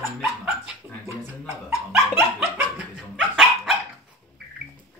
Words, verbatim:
midnight, and yet another unwanted video is on Instagram.